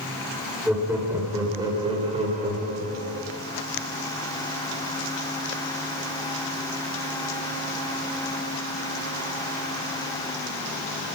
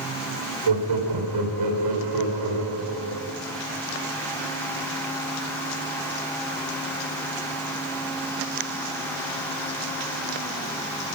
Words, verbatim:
(no speech)